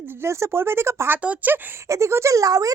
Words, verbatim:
ডিটেলসে বলবে। এদিকে ভাত হচ্ছে, এদিকে হচ্ছে লাউয়ের